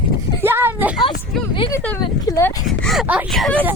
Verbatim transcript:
Yani. Aşkım beni de bekle. Arkadaşlar.